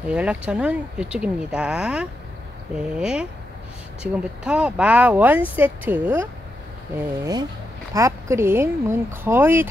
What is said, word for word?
네, 연락처는 이쪽입니다. 네, 지금부터 마 원 세트 네, 밥 그림은 거의